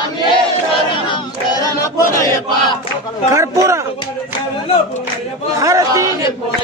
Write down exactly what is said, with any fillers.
కర్పూర హారతి